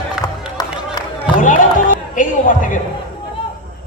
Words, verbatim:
বোলারও তো এই ওভার থেকে